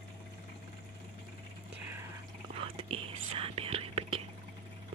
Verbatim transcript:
Вот и сами рыбки